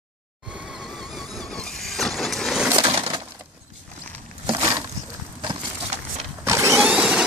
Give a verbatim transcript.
(no speech)